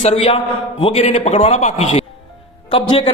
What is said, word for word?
સરવૈયા વગેરેને પકડવાના બાકી છે. કબજે